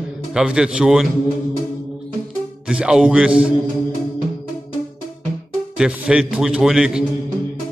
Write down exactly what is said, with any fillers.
Gravitation des Auges, der Feldphotonik,